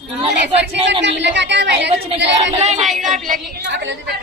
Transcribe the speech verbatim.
పిల్లలకి వచ్చినాయి